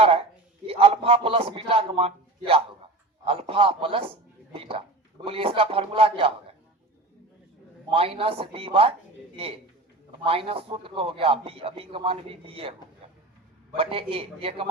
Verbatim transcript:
है कि alpha plus beta का मान क्या होगा, अल्फा प्लस बीटा। बोलिए इसका फॉर्मूला क्या होगा, minus D by A. Minus सूत्र को हो गया बी, अभी का मान भी बी ए हो गया बटे ए, ए का